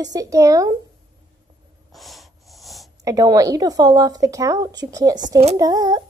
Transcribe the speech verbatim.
Sit down. I don't want you to fall off the couch. You can't stand up.